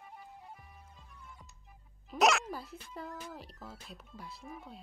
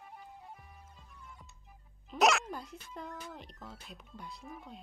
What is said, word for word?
음, 맛있어. 이거 대복 맛있는 거야.